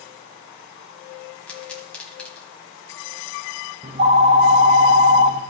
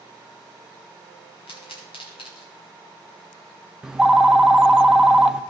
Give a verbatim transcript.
(no speech)